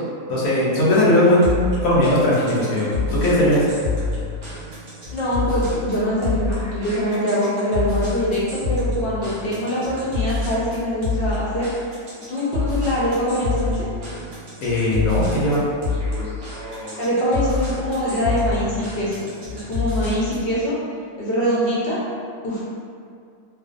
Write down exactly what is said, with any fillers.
No sé, son desayunos muy colombianos tranquilos, creo. ¿Tú qué desayunas? No, pues yo no desayuno. Yo solamente hago el almuerzo directo, pero cuando tengo la oportunidad, ¿sabes qué me gusta hacer? ¿Tú conoces la arepa boyacense? Eh, no, ¿qué lleva? La arepa boyacense es como era de maíz y queso. Es como maíz y queso, es redondita. Uf,